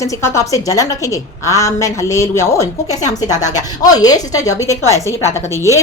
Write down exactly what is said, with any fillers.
सिखा तो आपसे जलन रखेंगे। आमेन, हालेलुया। ओ इनको कैसे हमसे ज्यादा आ गया। ओ ये सिस्टर जब भी देखो ऐसे ही प्रार्थना करते, ये